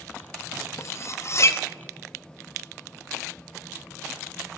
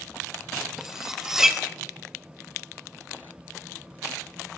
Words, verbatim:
(no speech)